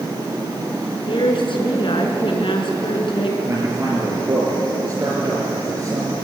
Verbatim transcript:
Here's to midnight, Queen Nancy couldn't take. When you find a book, start off.